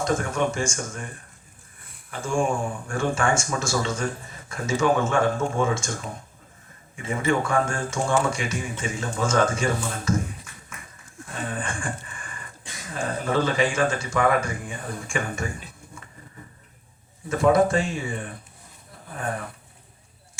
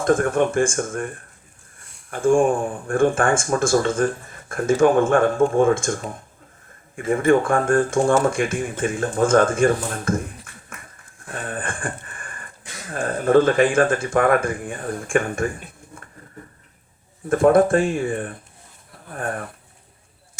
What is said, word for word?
சாப்பிட்டதுக்கப்புறம் பேசுகிறது, அதுவும் வெறும் தேங்க்ஸ் மட்டும் சொல்கிறது கண்டிப்பாக உங்களுக்குலாம் ரொம்ப போர் அடிச்சிருக்கும். இது எப்படி உட்காந்து தூங்காமல் கேட்டீங்கன்னு தெரியல. முதல்ல அதுக்கே ரொம்ப நன்றி. நடுவில் கையெல்லாம் தட்டி பாராட்டுறீங்க, அது மிக்க நன்றி. இந்த படத்தை